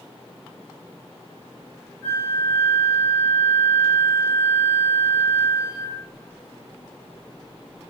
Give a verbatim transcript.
(no speech)